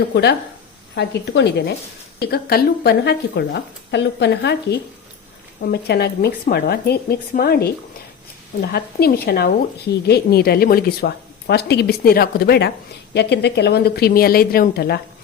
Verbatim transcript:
ಕೂಡ ಹಾಕಿ ಇಟ್ಕೊಂಡಿದ್ದೇನೆ. ಈಗ ಕಲ್ಲುಪ್ಪನ್ನು ಹಾಕಿಕೊಳ್ಳುವ. ಕಲ್ಲುಪ್ಪನ್ನು ಹಾಕಿ ಒಮ್ಮೆ ಚೆನ್ನಾಗಿ ಮಿಕ್ಸ್ ಮಾಡುವ. ಮಿಕ್ಸ್ ಮಾಡಿ ಒಂದು ಹತ್ತು ನಿಮಿಷ ನಾವು ಹೀಗೆ ನೀರಲ್ಲಿ ಮುಳುಗಿಸುವ. ಫಸ್ಟಿಗೆ ಬಿಸಿನೀರು ಹಾಕೋದು ಬೇಡ, ಯಾಕೆಂದ್ರೆ ಕೆಲವೊಂದು ಕ್ರಿಮಿ ಎಲ್ಲ ಇದ್ರೆ ಉಂಟಲ್ಲ